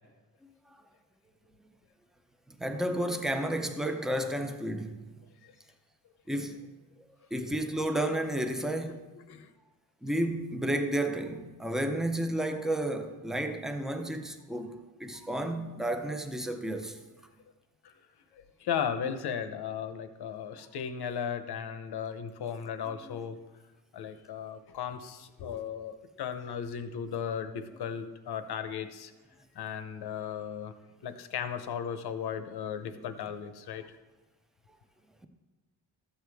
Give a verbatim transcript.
At the core, scammer exploit trust and speed. If if we slow down and verify, we break their pain. Awareness is like a light, and once it's op- it's on, darkness disappears. Yeah, well said. Uh, like uh, staying alert and uh, informed, and also uh, like uh, comms uh, turn us into the difficult uh, targets, and uh, like scammers always avoid uh, difficult targets, right?